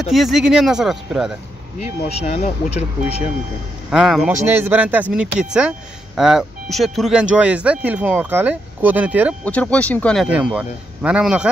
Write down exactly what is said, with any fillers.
Tezligini ham nazorat qilib turadi. И mashinani o'chirib qo'yishi ham mumkin. Ha, mashinangiz birantasi minib ketsa, o'sha turgan joyingizda telefon orqali kodini terib o'chirib qo'yish imkoniyati ham bor. Mana bunaqa